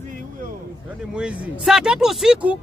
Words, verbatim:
Saa tatu usiku